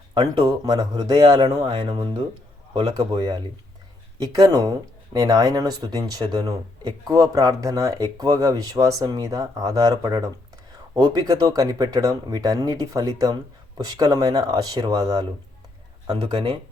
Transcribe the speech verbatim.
అంటూ మన హృదయాలను ఆయన ముందు ఒలకబోయాలి. ఇకను నేను ఆయనను స్తుతించెదను. ఎక్కువ ప్రార్థన, ఎక్కువగా విశ్వాసం మీద ఆధారపడడం, ఓపికతో కనిపెట్టడం, వీటన్నిటి ఫలితం పుష్కలమైన ఆశీర్వాదాలు. అందుకనే